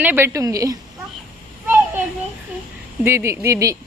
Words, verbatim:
मैं बैठूंगी दीदी दीदी